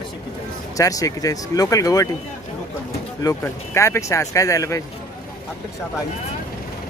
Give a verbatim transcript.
चारशे एक्केचाळीस local गवटी local local काय अपेक्षा आज काय जायला पाहिजे? अपेक्षा